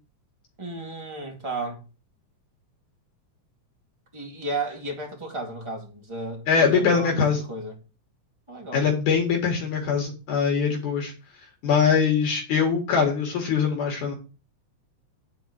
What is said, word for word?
Hum, tá. E, e, é, e é perto da tua casa, no caso. Não precisa É bem pegar perto da minha ônibus, essas casa. coisas. Ah, Ela é legal. bem, bem pertinho da minha casa. Aí é de boas. Mas eu, cara, eu sofri usando máscara, né?